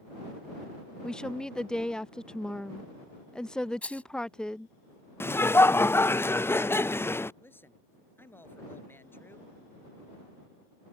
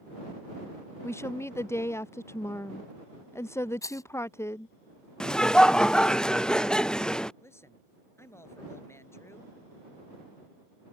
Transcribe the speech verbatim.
We shall meet the day after tomorrow. And so the two parted. Listen, I'm all for old man Drew.